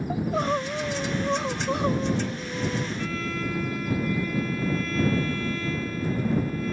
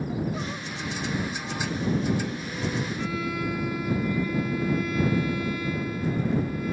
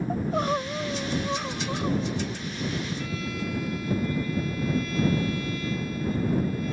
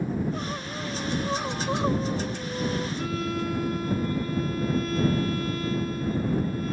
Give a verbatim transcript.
(no speech)